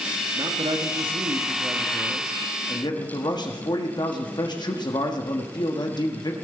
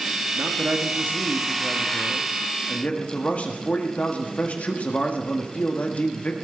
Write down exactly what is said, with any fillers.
Not that I can foresee, replied the colonel, and yet to rush of forty thousand French troops of ours upon the field, I deem victory.